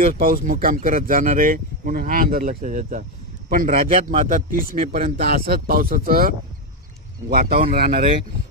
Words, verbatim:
दिवस पाऊस मुक्काम करत जाणार आहे म्हणून हा अंदाज लक्षात घ्यायचा। पण राज्यात मात्र तीस मे पर्यंत असंच पावसाचं वातावरण राहणार आहे।